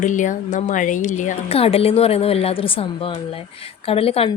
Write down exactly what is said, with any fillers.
ഇല്ല, എന്നാൽ മഴയില്ല. കടൽ എന്ന് പറയുന്നത് വല്ലാത്തൊരു സംഭവമാണല്ലേ. കടൽ കണ്ട്